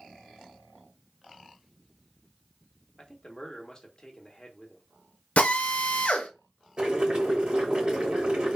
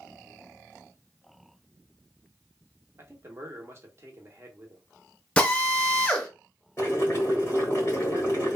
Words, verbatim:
I think the murderer must have taken the head with him.